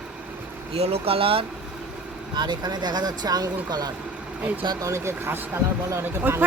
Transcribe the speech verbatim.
yellow colour, আর এখানে দেখা যাচ্ছে আঙ্গুর কালার, অর্থাৎ অনেকে ঘাস কালার বলে, অনেকে